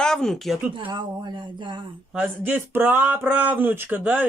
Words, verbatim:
Правнуки, а тут... Да, Оля, да. А здесь праправнучка, да?